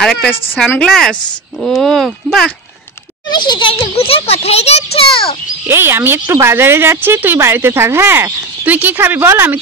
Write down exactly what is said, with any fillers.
আর একটা সানগ্লাস। ও বাহ, তুমি সেটাকে গুছে কোথায় যাচ্ছ? এই আমি একটু বাজারে যাচ্ছি, তুই বাড়িতে থাক। হ্যাঁ, তুই কি খাবি বল, আমি